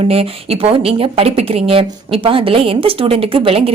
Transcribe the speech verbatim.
இப்போ நீங்க படிப்பிக்கிறீங்க. இப்போ அதுல எந்த ஸ்டூடெண்ட்டுக்கு விளங்கி